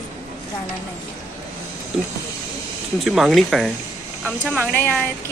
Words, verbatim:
जाणार नाही. तुमची मागणी काय आहे? आमच्या मागण्या या आहेत की